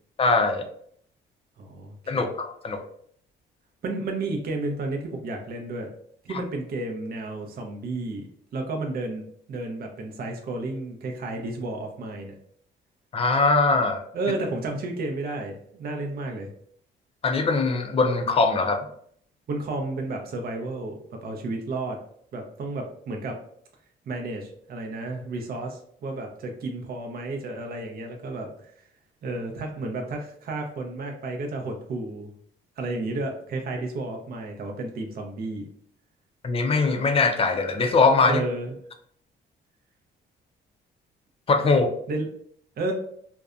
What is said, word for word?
ใช่อ๋อโอเคสนุกครับสนุกมันมันมีอีกเกมหนึ่งตอนนี้ที่ผมอยากเล่นด้วยที่มันเป็นเกมแนวซอมบี้แล้วก็มันเดินเดินแบบเป็นไซส์สครอลลิ่งคล้ายๆ This War of Mine เนี่ยอ่าเออแต่ผมจำชื่อเกมไม่ได้น่าเล่นมากเลยอันนี้เป็นบนคอมเหรอครับบนคอมเป็นแบบ Survival แบบเอาชีวิตรอดแบบต้องแบบเหมือนกับ manage อะไรนะ resource ว่าแบบจะกินพอไหมจะอะไรอย่างเงี้ยแล้วก็แบบเออถ้าเหมือนแบบถ้าฆ่าคนมากไปก็จะหดหู่อะไรอย่างนี้ด้วยคล้ายๆ This War of Mine แต่ว่าเป็นทีมซอมบี้ อันนี้ไม่ไม่แน่ใจเลยนะเดสออฟมาเอนี่อหดหูได้เออ